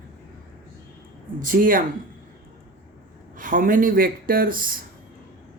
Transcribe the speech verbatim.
G M. How many vectors